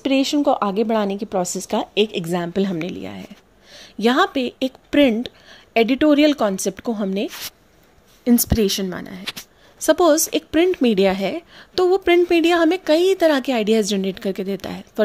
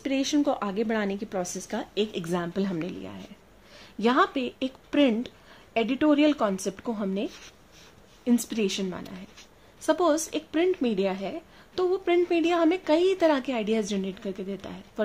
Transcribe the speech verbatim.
Inspiration को आगे बढ़ाने की प्रोसेस का एक एग्जाम्पल हमने लिया है। यहाँ पे एक प्रिंट एडिटोरियल कॉन्सेप्ट को हमने इंस्पिरेशन माना है। सपोज एक प्रिंट मीडिया है तो वो प्रिंट मीडिया हमें कई तरह के आइडियाज़ जनरेट करके देता है।